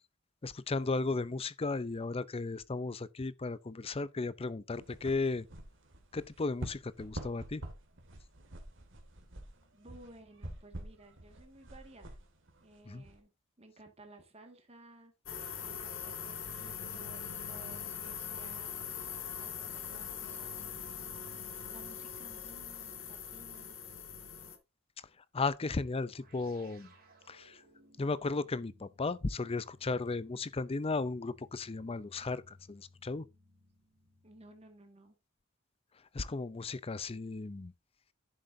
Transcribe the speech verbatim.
escuchando algo de música y ahora que estamos aquí para conversar, quería preguntarte qué, qué tipo de música te gustaba a ti. Bueno, pues mira, yo soy muy variada. Ujú. Eh, me encanta la salsa, me encanta el rockcito, el pop, el jazz, algo de ópera, la música andina me fascina. Ah, qué genial, tipo, yo me acuerdo que mi papá solía escuchar de música andina a un grupo que se llama Los Jarcas, ¿has escuchado? No, no, no, no. Es como música así,